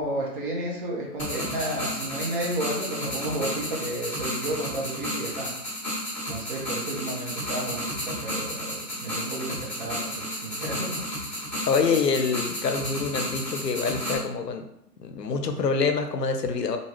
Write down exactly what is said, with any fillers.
estoy en eso, es como que esta, no hay nadie por eso, pero me pongo gordito que soy yo con tanto tiempo y está. No sé, por eso últimamente estaba bonita, pero me un poquito desesperado, sincero. Oye, y el Carlos Duro me han dicho que igual está como con muchos problemas como de servidor,